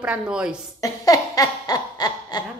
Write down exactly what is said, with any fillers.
para nós.